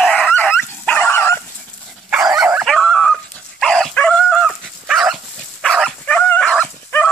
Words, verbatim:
(no speech)